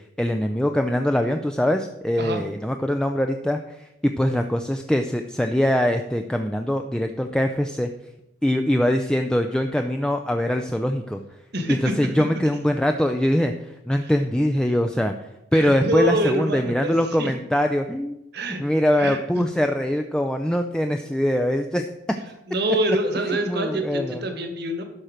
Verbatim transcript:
el enemigo caminando el avión, tú sabes, Ajá. eh, no me acuerdo el nombre ahorita, y pues la cosa es que se, salía este, caminando directo al K F C y iba diciendo, yo en camino a ver al zoológico. Y entonces yo me quedé un buen rato y yo dije, no entendí, dije yo, o sea, pero después la No, segunda y hermano, mirando no es los comentarios, cierto. mira, me puse a reír como no tienes idea, ¿viste? No, pero ¿sabes sabes Muy cuál? Yo yo yo bueno. también vi uno